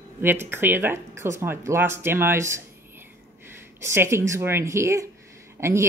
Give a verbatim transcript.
We had to clear that because my last demo's settings were in here. And yeah,